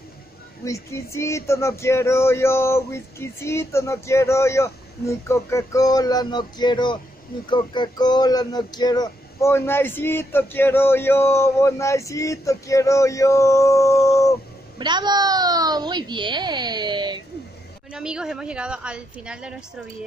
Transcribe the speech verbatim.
Whiskycito no quiero yo, whiskycito no quiero yo, ni Coca-Cola no quiero, ni Coca-Cola no quiero, Bonaicito quiero yo, Bonaicito quiero yo. ¡Bravo! Muy bien. Bueno amigos, hemos llegado al final de nuestro video.